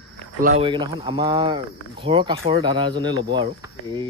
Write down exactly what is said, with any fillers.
খোলা ৱেগনাৰখন আমাৰ ঘৰৰ কাষৰ দাদা এজনে ল'ব আৰু এই